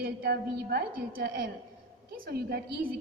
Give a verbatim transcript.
delta V by delta L. Okay, so you get E is